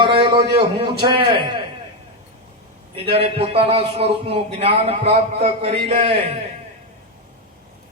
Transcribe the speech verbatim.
રહેલો જે હું છે એ જયારે પોતાના સ્વરૂપનું જ્ઞાન પ્રાપ્ત કરી લે